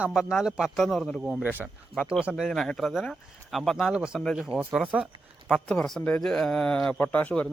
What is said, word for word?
അമ്പത്തിനാല് പത്ത് എന്ന് പറഞ്ഞൊരു കോമ്പിനേഷൻ. പത്ത് പെർസെൻറ്റേജ് നൈട്രജന്, അമ്പത്തിനാല് പെർസെൻറ്റേജ് ഫോസ്ഫറസ്, പത്ത് പെർസെൻറ്റേജ് പൊട്ടാഷ് വരുന്ന